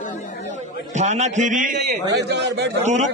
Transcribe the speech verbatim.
थाना खीरी तुरुक